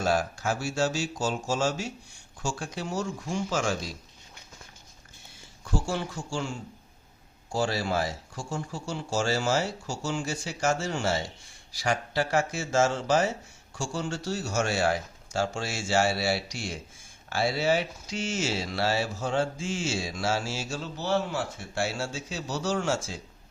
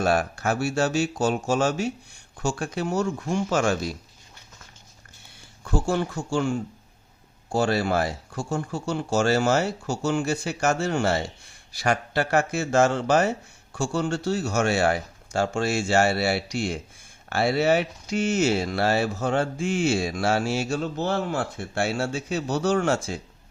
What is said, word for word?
খাবি দাবি কলকলাবি খোকাকে মোর ঘুম পাড়াবি। খোকন খোকন করে মায় খোকন খোকন করে মায় খোকন গেছে কাদের নাই ষাট টাকাকে দাঁড়ায় খোকন রে তুই ঘরে আয়। তারপরে এই যে আয় রে আয় টিয়ে আয় রে আয় টিয়ে নায়ে ভরা দিয়ে না নিয়ে গেল বোয়াল মাছে তাই না দেখে ভোদর নাচে।